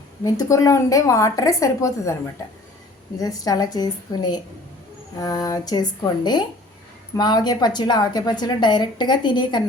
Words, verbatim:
మెంతికూరలో ఉండే వాటరే సరిపోతుంది అనమాట. జస్ట్ అలా చేసుకుని చేసుకోండి. మామిడికాయ పచ్చళ్ళు ఆవకాయ పచ్చళ్ళు డైరెక్ట్గా తినే కన్నా